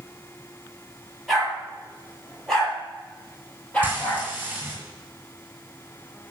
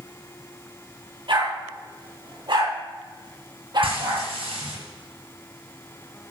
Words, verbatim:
(no speech)